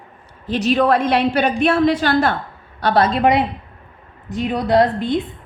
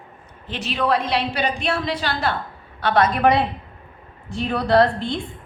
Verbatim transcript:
ये जीरो वाली लाइन पे रख दिया हमने चांदा। अब आगे बढ़ें, जीरो, दस, बीस,